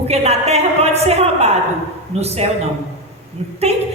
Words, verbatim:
Porque na terra pode ser roubado, no céu não. Não tem